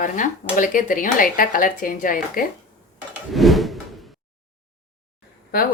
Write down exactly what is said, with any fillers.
பாருங்க, உங்களுக்கே தெரியும் லைட்டாக கலர் சேஞ்ச் ஆகிருக்கு. இப்போ